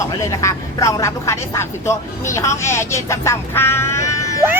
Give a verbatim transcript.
บอกไว้เลยนะคะรองรับลูกค้าได้สามสิบโต๊ะมีห้องแอร์เย็นจำๆค่ะว้า